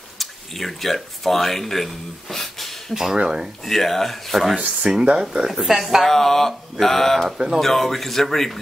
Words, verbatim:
you'd get fined and... Oh, really? Yeah. Have fine. you seen that? That Sent back well, home. Did uh, it happen? No, because everybody